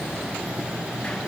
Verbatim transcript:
(no speech)